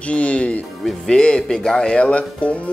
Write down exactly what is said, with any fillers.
de ver, pegar ela como